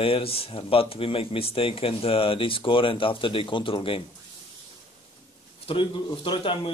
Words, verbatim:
players, but we make mistake and uh, they score and after they control game. Второй, второй тайм